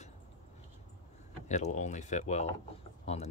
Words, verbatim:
it'll only fit well on the